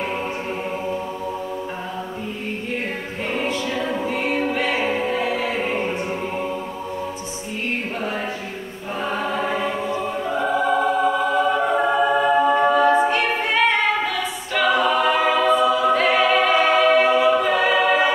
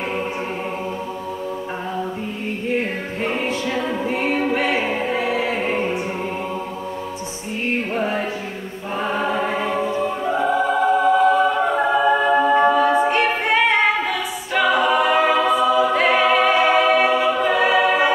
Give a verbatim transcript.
I'll be here patiently waiting to see what you find. 'Cause if in the stars